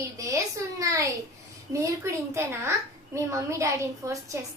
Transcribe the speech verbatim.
Days ఉన్నాయి. మీరు కూడా ఇంతేనా? మీ మమ్మీ డాడీని ఫోర్స్ చేస్తారు.